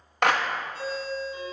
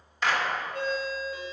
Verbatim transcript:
(no speech)